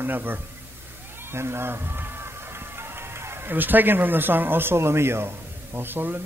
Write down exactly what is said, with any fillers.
Never. And uh, it was taken from the song O Sole Mio. O Sole Mio.